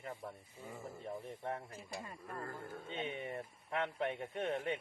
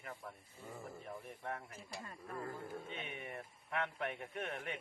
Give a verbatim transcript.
ครับบันคือคนเดียวเลขล่างให้กันที่ผ่านไปก็คือเลข